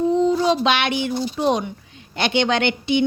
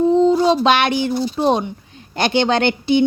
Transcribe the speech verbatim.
পুরো বাড়ির উঠোন একেবারে টিন